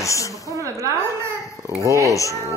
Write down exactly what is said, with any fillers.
We begonnen met blauw. Roze.